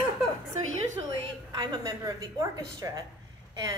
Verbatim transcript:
So usually I'm a member of the orchestra, and